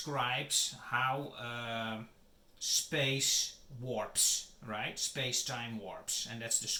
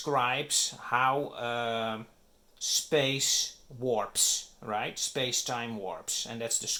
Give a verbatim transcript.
describes how uh, space warps, right? Space-time warps, and that's the